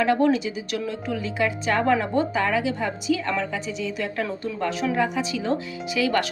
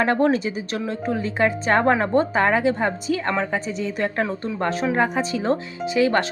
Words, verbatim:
বানাবো, নিজেদের জন্য একটু লিকার চা বানাবো। তার আগে ভাবছি আমার কাছে যেহেতু একটা নতুন বাসন রাখা ছিল, সেই বাসন